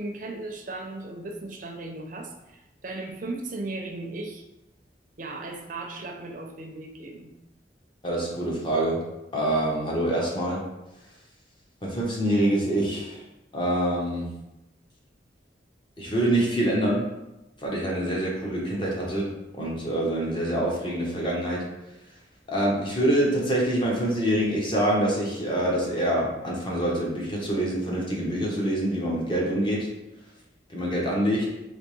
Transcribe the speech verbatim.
Kenntnisstand und Wissensstand, den du hast, deinem fünfzehnjährigen Ich, ja, als Ratschlag mit auf den Weg geben? Ja, das ist eine gute Frage. Ähm, hallo erstmal. Mein fünfzehnjähriges Ich. Ähm, ich würde nicht viel ändern, weil ich eine sehr, sehr coole Kindheit hatte und äh, eine sehr, sehr aufregende Vergangenheit. Ähm, ich würde tatsächlich meinem fünfzehnjährigen Ich sagen, dass, ich, äh, dass er anfangen sollte, Bücher zu lesen, vernünftige Bücher zu lesen, wie man mit Geld umgeht, wie man Geld anlegt.